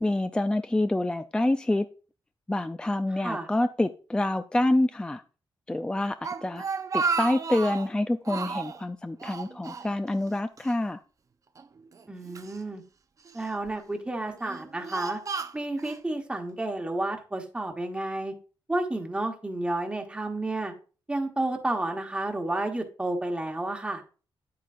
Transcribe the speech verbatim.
มีเจ้าหน้าที่ดูแลใกล้ชิดบางถ้ำเนี่ยค่ะก็ติดราวกั้นค่ะหรือว่าอาจจะติดป้ายเตือนให้ทุกคนเห็นความสำคัญของการอนุรักษ์ค่ะ อืมแล้วนักวิทยาศาสตร์นะคะมีวิธีสังเกตหรือว่าทดสอบยังไงว่าหินงอกหินย้อยในถ้ำเนี่ยยังโตต่อนะคะหรือว่าหยุดโตไปแล้วอะค่ะ